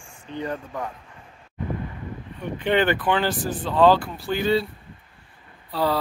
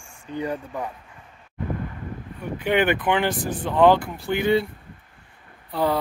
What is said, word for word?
See you at the bottom. Okay, the cornice is all completed. Uh,